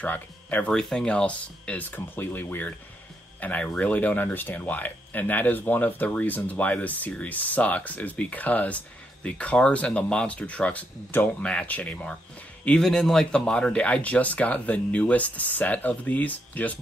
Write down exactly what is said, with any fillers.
truck. Everything else is completely weird, and I really don't understand why. And that is one of the reasons why this series sucks, is because the cars and the monster trucks don't match anymore. Even in like the modern day, I just got the newest set of these, just